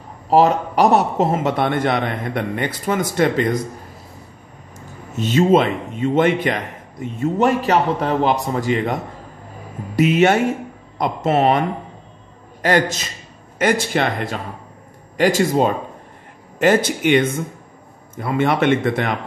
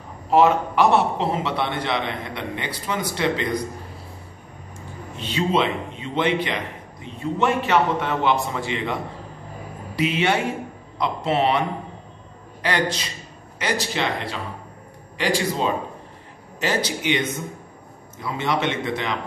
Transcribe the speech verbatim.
और अब आपको हम बताने जा रहे हैं the next one step is UI. UI क्या है? तो यूआई क्या होता है वो आप समझिएगा। D I upon H. H क्या है? जहां H is what? H is, हम यहां पे लिख देते हैं आप